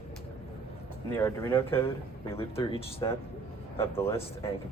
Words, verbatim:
In the Arduino code, we loop through each step of the list and